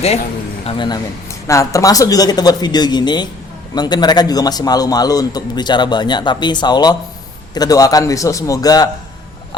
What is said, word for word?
Oke, okay? Amin amin. Nah, termasuk juga kita buat video gini, mungkin mereka juga masih malu-malu untuk berbicara banyak, tapi insya Allah kita doakan besok semoga